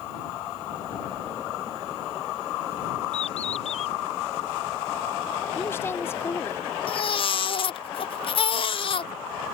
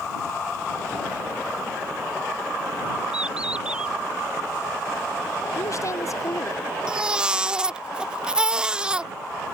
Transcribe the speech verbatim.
Who's down this corner?